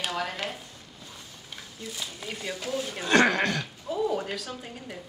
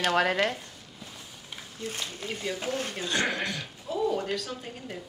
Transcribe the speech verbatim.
You know what it is? You, if you're cold, you can. Oh, there's something in there.